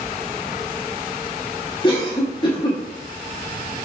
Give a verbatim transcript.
(no speech)